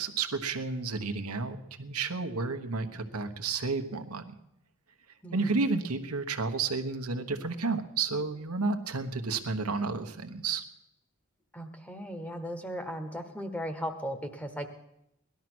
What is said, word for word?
subscriptions and eating out can show where you might cut back to save more money. And you could even keep your travel savings in a different account so you are not tempted to spend it on other things. Okay, yeah, those are um, definitely very helpful because I